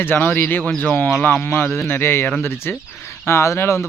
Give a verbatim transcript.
ஜனவரியிலேயே கொஞ்சம் எல்லாம் அம்மா அது நிறைய இறந்துருச்சு. அதனால் வந்து